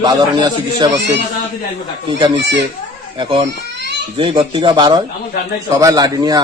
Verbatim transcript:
বাজারনিয়া চিকিৎসা করছে, টিকা নিচ্ছে। এখন যেই ঘর থেকে বার হয় সবাই লাঠি নিয়ে